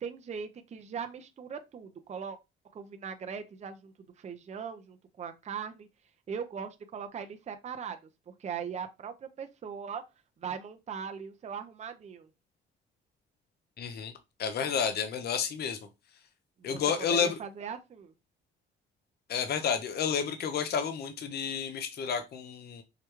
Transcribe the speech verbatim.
Tem gente que já mistura tudo, coloca o vinagrete já junto do feijão, junto com a carne. Eu gosto de colocar eles separados, porque aí a própria pessoa vai montar ali o seu arrumadinho, Uhum. É verdade, é melhor assim mesmo. Eu, go- Você eu poderia lembro, fazer assim. é verdade, eu lembro que eu gostava muito de misturar com